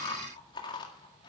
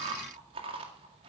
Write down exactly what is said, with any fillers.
(no speech)